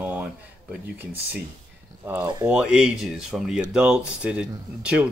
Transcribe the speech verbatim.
on, but you can see uh, all ages, from the adults to the mm-hmm. children.